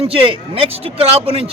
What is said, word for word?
నుంచి next crop నుంచి